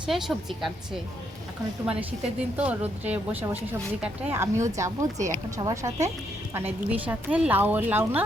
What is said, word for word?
সে সবজি কাটছে। এখন একটু মানে শীতের দিন তো রোদ্রে বসে বসে সবজি কাটে। আমিও যাব যে এখন সবার সাথে মানে দিদির সাথে লাউ লাউ না